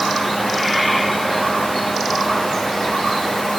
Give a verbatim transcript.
(no speech)